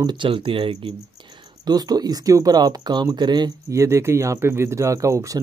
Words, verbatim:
चलती रहेगी। दोस्तों इसके ऊपर आप काम करें। ये देखें यहाँ पे विथड्रॉ का ऑप्शन